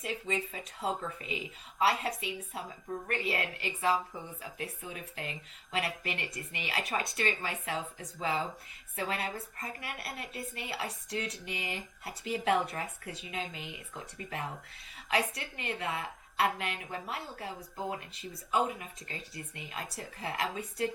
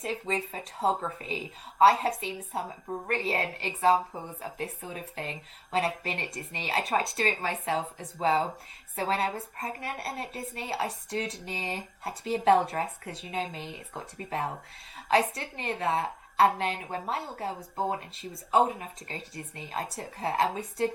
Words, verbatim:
with photography. I have seen some brilliant examples of this sort of thing when I've been at Disney. I tried to do it myself as well. So when I was pregnant and at Disney, I stood near, had to be a Belle dress because you know me, it's got to be Belle. I stood near that, and then when my little girl was born and she was old enough to go to Disney, I took her and we stood